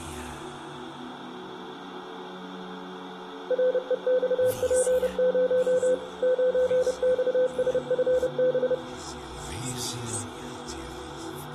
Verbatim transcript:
Визия.